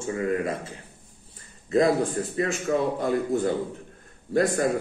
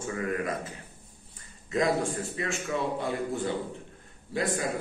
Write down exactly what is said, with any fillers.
rake. Grando se spješkao, ali uzalud. Mesar